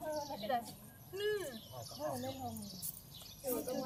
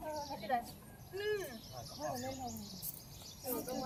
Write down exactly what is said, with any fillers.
ไม่เป็นไรอืม